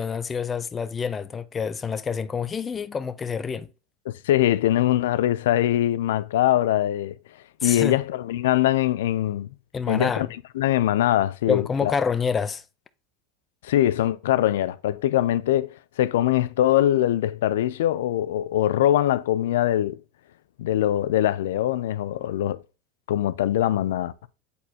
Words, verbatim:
han sido esas las llenas, ¿no? Que son las que hacen como jiji, como que se ríen. Sí, tienen una risa ahí macabra de- y ellas también andan en, en- En ellas manada. también andan en manada, Son sí, como claro. carroñeras. Sí, son carroñeras. Prácticamente se comen es todo el, el desperdicio o, o- o roban la comida del, de, lo, de las leones o, lo- como tal de la manada.